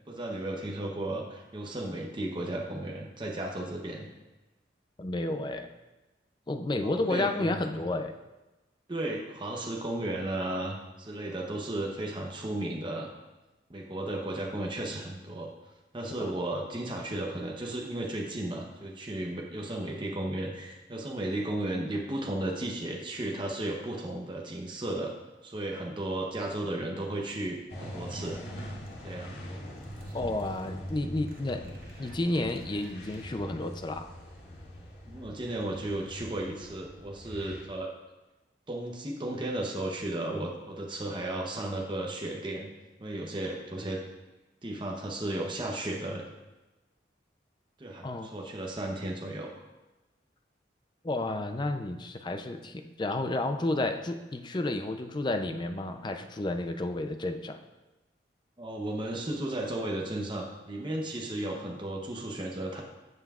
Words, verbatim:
不知道你有没有听说过优胜美地国家公园在加州这边？没有哎、哦，美国的哦，被国家公园很多哎、对黄石公园啊之类的都是非常出名的。美国的国家公园确实很多，但是我经常去的可能就是因为最近嘛，就去美优胜美地公园。优胜美地公园你不同的季节去，它是有不同的景色的，所以很多加州的人都会去很多次。这样。哦啊，你你那，你今年也已经去过很多次啦。我今年我就去过一次，我是呃冬季冬天的时候去的，我我的车还要上那个雪垫，因为有些有些地方它是有下雪的。对，还不错，哦，去了三天左右。哇，那你是还是挺，然后然后住在住，你去了以后就住在里面吗？还是住在那个周围的镇上？哦，我们是住在周围的镇上，里面其实有很多住宿选择，它